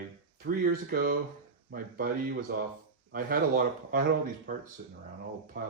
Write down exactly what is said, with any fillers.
Three years ago, my buddy was off. I had a lot of, I had all these parts sitting around, all piled